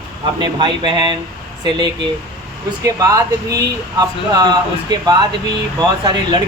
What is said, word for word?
अपने भाई बहन से लेके, उसके बाद भी अब उसके बाद भी बहुत सारे लड़के